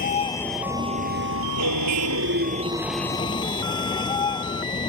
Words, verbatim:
(no speech)